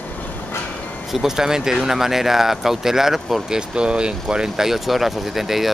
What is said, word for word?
supuestamente de una manera cautelar, porque esto en cuarenta y ocho horas o setenta y dos